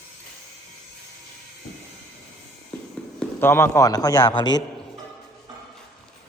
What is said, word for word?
ต้องเอามาก่อนนะข้าวยาผลิต